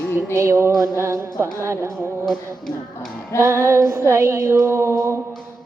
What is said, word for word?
ngayon ang panahon na para sa'yo.